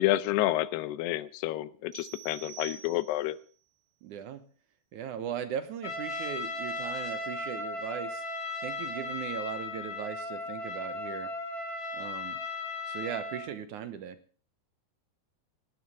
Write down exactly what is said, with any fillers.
yes or no at the end of the day. So it just depends on how you go about it. Yeah. Yeah. Well, I definitely appreciate your time and I appreciate your advice. I think you've given me a lot of good advice to think about here. Um, so yeah, I appreciate your time today.